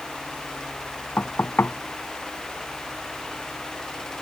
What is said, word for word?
(no speech)